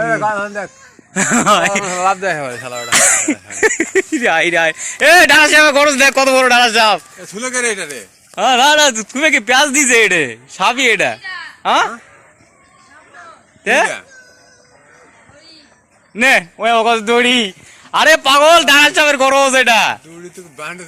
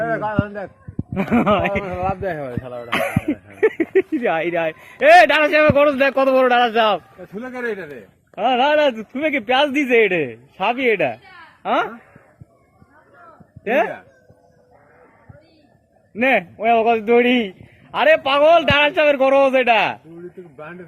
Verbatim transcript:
কত বড় ডালা সাপ তুমি কি পেঁয়াজ দিছে এটা সাপই এটা হ্যাঁ নে ওই দড়ি আরে পাগল ডালা সাপের গরজ এটা